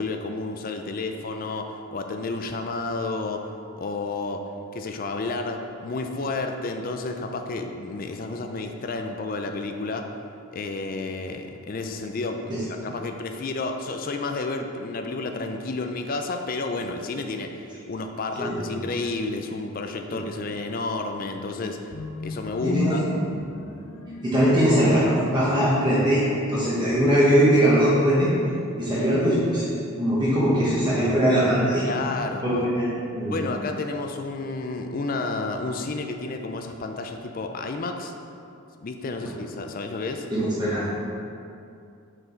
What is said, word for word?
cómo usar el teléfono o atender un llamado o qué sé yo, hablar muy fuerte, entonces capaz que me, esas cosas me distraen un poco de la película. Eh, en ese sentido, capaz que prefiero, so, soy más de ver una película tranquilo en mi casa, pero bueno, el cine tiene unos parlantes increíbles, un proyector que se ve enorme, entonces eso me gusta. Y también tienes las bajas tres D, entonces alguna vez yo vi que agarró tres D y salió algo y pues, como vi como que se salió fuera de la pantalla. Claro. Bueno, acá tenemos un, una, un cine que tiene como esas pantallas tipo IMAX, ¿viste? No sé si sabes lo que es. Sí, me suena.